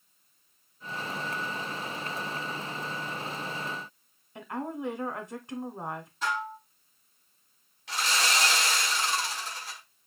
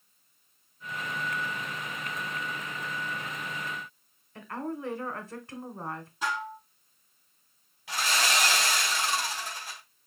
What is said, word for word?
An hour later, our victim arrived.